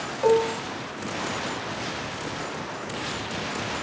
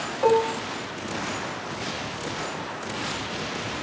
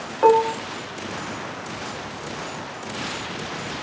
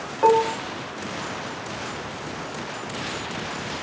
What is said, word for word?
(no speech)